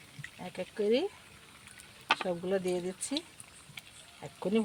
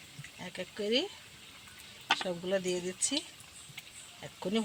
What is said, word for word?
এক এক করে সবগুলো দিয়ে দিচ্ছি। এক্ষুনি